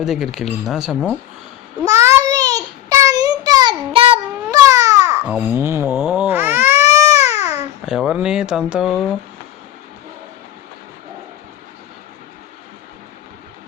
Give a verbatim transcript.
దగ్గరికి వెళ్ళిందా సము? అమ్మో, ఎవరిని తంతావు?